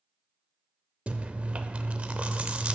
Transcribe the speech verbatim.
(no speech)